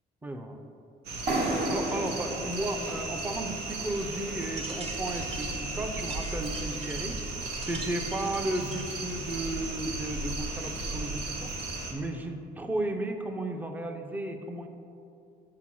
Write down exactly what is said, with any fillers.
Oui, voilà. Alors, alors, bah, moi, euh, en parlant de psychologie et d'enfants et de tout ça, tu me rappelles une série. C'était pas le but de, de, de montrer la psychologie, tout ça, mais j'ai trop aimé comment ils ont réalisé et comment